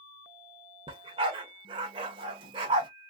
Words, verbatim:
(no speech)